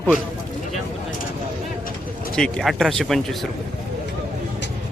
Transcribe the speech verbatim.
ठीक आहे, अठराशे पंचवीस रुपये.